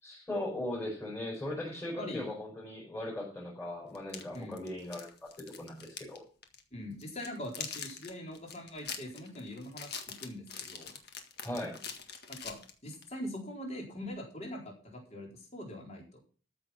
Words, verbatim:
そうですね。それだけ収穫量が本当に悪かったのか、まあ、何か他原因があるのかっていうところなんですけど、うんうん、実際なんか私知り合いの農家さんがいて、その人にいろんな話聞くんですけど、はい、なんか実際にそこまで米が取れなかったかって言われるとそうではないと。